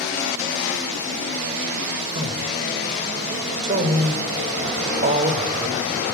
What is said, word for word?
Ciao. Ciao.